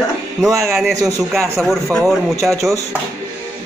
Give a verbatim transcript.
No hagan eso en su casa, por favor, muchachos.